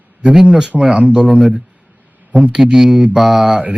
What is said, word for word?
বিভিন্ন সময় আন্দোলনের হুমকি দিয়ে বা